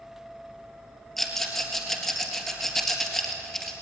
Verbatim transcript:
(no speech)